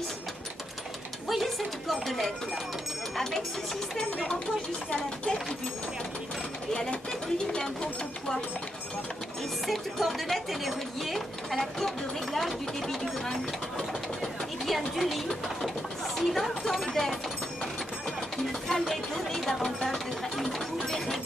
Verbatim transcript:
Vous voyez cette cordelette là? Avec ce système de renvoi jusqu'à la tête du lit. Et à la tête du lit, il y a un contrepoids. Et cette cordelette, elle est reliée à la corde de réglage du débit du grain. Et bien du lit, s'il entendait qu'il fallait donner davantage de grain, il pouvait régler.